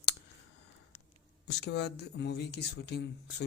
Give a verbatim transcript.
उसके बाद मूवी की शूटिंग